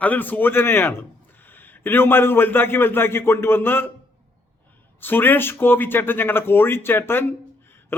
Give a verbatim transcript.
അതൊരു സൂചനയാണ്. ഇനിയുമാരത് വലുതാക്കി വലുതാക്കി കൊണ്ടുവന്ന് സുരേഷ് ഗോപി ചേട്ടൻ, ഞങ്ങളുടെ കോഴിച്ചേട്ടൻ